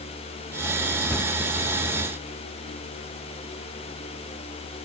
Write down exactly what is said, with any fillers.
(no speech)